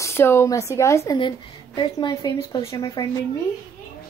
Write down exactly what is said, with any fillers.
so messy, guys. And then there's my famous poster my friend made me.